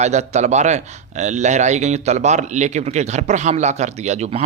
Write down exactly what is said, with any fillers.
तलवारें लहराई गई, तलवार लेके उनके घर पर हमला कर दिया। जो